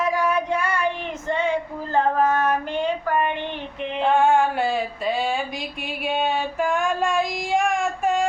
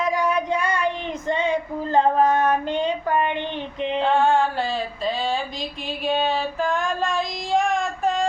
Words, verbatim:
जाई से कुलवा में पड़ी के आलते बिक गे तलैया